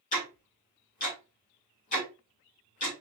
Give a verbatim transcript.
(no speech)